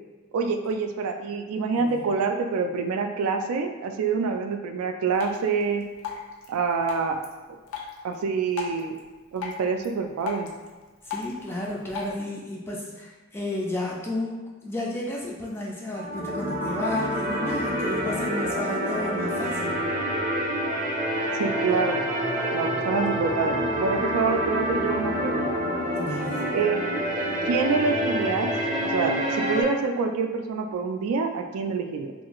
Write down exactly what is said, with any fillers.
Oye, oye, espera, y, imagínate colarte, pero en primera clase, así de un avión de primera clase, ah, así, pues estaría súper padre. Sí, claro, claro. Y, y pues eh, ya tú ya llegas y pues nadie se va a dar cuenta cuando te bajes, ni nada, entonces va a ser más suave todo, más fácil. Sí, claro, no, suena súper padre. Bueno, pues ahora te voy a hacer yo una pregunta. Dale. Eh, ¿quién elegirías? O sea, si pudieras ser cualquier persona por un día, ¿a quién elegirías?